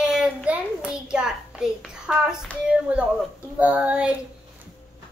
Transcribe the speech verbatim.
And then we got the costume with all the blood.